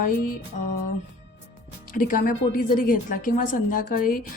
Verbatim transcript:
रिकाम्या पोटी जरी घेतला किंवा संध्याकाळी